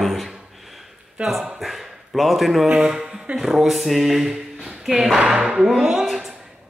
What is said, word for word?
Da. Blanc de Noir, Rosé. Genau. Und, und